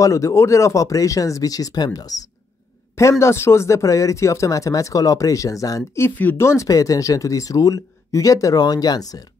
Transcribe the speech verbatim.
follow the order of operations, which is PEMDAS. PEMDAS shows the priority of the mathematical operations, and if you don't pay attention to this rule, you get the wrong answer.